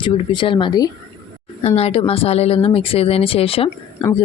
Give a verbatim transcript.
പിടിപ്പിച്ചാൽ മതി. നന്നായിട്ട് മസാലയിലൊന്ന് മിക്സ് ചെയ്തതിന് ശേഷം നമുക്ക്